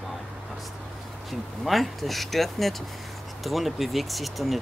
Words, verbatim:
Nein, passt. Mal, das stört nicht. Die Drohne bewegt sich da nicht